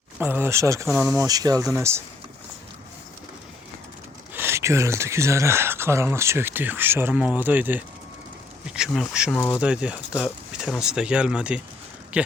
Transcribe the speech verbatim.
Arkadaşlar kanalıma hoş geldiniz. Görüldük üzere karanlık çöktü. Kuşlarım havadaydı. Bir küme kuşum havadaydı. Hatta bir tanesi de gelmedi. Gel.